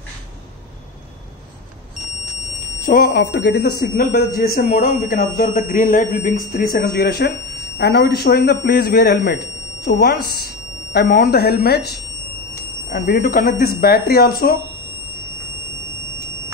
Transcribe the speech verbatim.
So after getting the signal by the G S M modem, we can observe the green light will bring three seconds duration, and now it is showing the please wear helmet. So once I mount the helmet, and we need to connect this battery also.